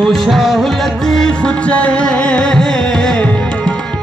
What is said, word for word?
शाह लतीफ चए